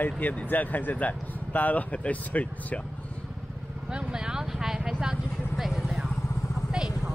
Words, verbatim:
一天，你这样看现在，大家都还在睡觉。所以我们要还还是要继续备料，要备好。